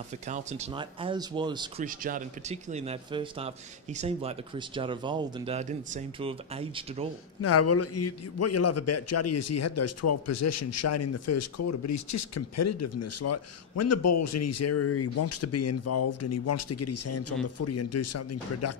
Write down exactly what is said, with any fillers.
for Carlton tonight, as was Chris Judd, and particularly in that first half, he seemed like the Chris Judd of old and uh, didn't seem to have aged at all. No, well, you, what you love about Juddy is he had those twelve possessions shown in the first quarter, but he's just competitiveness. Like, when the ball's in his area, he wants to be involved and he wants to get his hands mm. on the footy and do something productive.